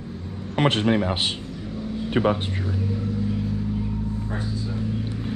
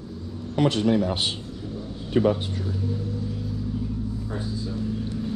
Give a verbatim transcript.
How much is Minnie Mouse? Two bucks. Two bucks, sure.